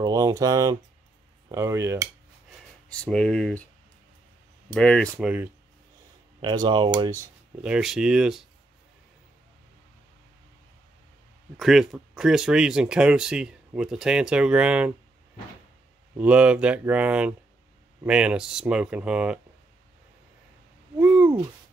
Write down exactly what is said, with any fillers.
for a long time. Oh yeah, smooth, very smooth, as always. But there she is. Chris, Chris Reeves and Cosi with the Tanto grind. Love that grind. Man, it's smoking hot. Woo!